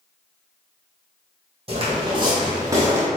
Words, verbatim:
(no speech)